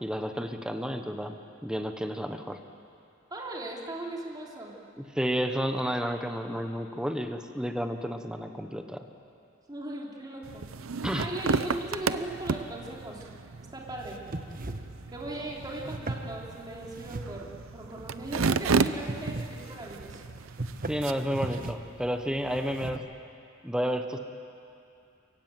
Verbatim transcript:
y las vas calificando, y entonces va viendo quién es la mejor. Órale, está buenísimo eso. Sí, es un una dinámica muy, muy, muy cool, y es literalmente una semana completa. Ay, qué loco. Ay, oye, pues muchas gracias por los consejos. Está padre. Te voy, te voy contando si me decido por, por Colombia. Yo creo que es maravilloso. Sí, no, es muy bonito. Pero sí, ahí me ves, voy a ver tus